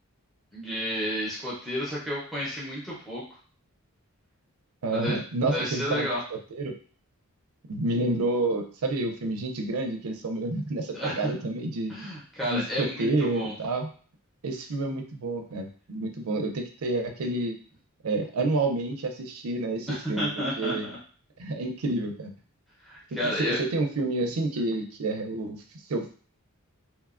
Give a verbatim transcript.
de escoteiro, só que eu conheci muito pouco. Mas Aham. deve, Nossa, deve você ser falou de legal. escoteiro. Me lembrou, sabe o filme Gente Grande, que eles são meio nessa pegada também de, de Cara, é muito escoteiro e bom. tal. Esse filme é muito bom, cara. Muito bom. Eu tenho que ter aquele. É, anualmente assistir, né, esse filme, porque é incrível, cara. Cara, Você, você eu, tem um filme assim que, que é o seu